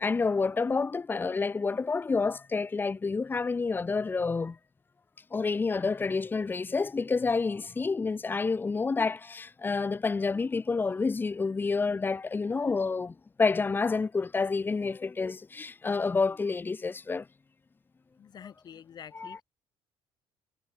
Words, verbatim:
And uh, what about the pa- like what about your state? Like, do you have any other uh, or any other traditional races? Because I see, means I know that uh, the Punjabi people always u- wear that, you know, uh, pajamas and kurtas, even if it is uh, about the ladies as well. Exactly, exactly.